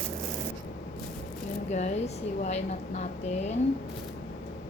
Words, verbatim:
Yun guys, hiwain natin.